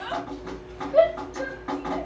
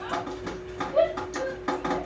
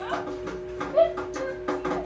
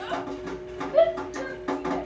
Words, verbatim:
(no speech)